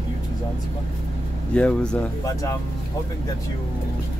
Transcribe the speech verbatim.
due to Zanzibar. Yeah, it was. Uh, but I'm hoping that you